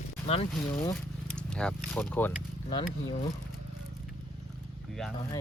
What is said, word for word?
มันหิวครับคนๆนั้นหิวเกลือให้